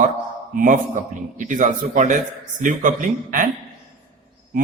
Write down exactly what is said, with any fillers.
or muff coupling. It is also called as sleeve coupling and